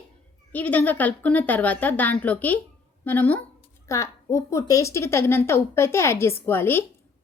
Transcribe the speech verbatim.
ఈ విధంగా కలుపుకున్న తర్వాత దాంట్లోకి మనము కా ఉప్పు టేస్ట్కి తగినంత ఉప్పు అయితే యాడ్ చేసుకోవాలి.